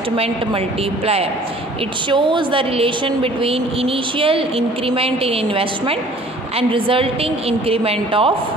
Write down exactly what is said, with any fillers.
multiplier. It shows the relation between initial increment in investment and resulting increment of